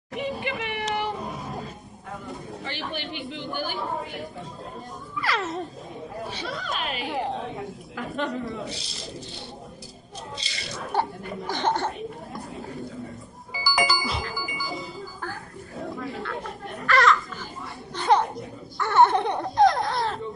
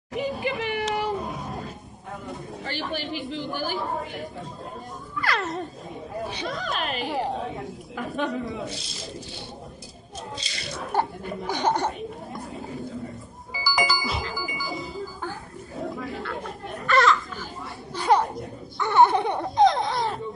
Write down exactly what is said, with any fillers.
Peekaboo! Are you playing peekaboo with Lily? Hi!